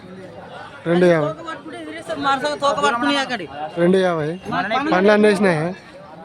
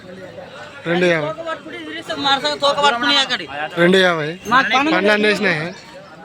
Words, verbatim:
రెండు యాభై రెండు యాభై పండ్లు అన్నీ వేసినాయి.